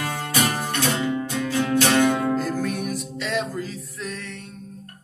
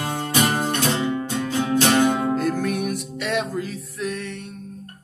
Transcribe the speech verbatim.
It means everything.